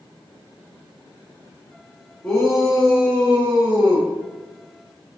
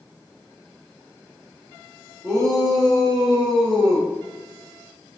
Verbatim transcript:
Ooh!